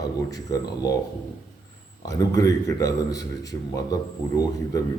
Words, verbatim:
ആഘോഷിക്കാൻ അള്ളാഹു അനുഗ്രഹിക്കട്ടെ. അതനുസരിച്ച് മതപുരോഹിത